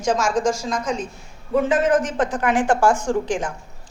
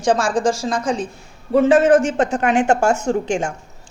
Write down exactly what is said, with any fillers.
च्या मार्गदर्शनाखाली गुंडविरोधी पथकाने तपास सुरू केला।